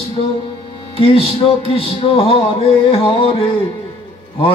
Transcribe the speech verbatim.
Krishna Krishna Krishna Hare Hare